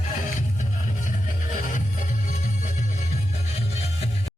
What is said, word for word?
(no speech)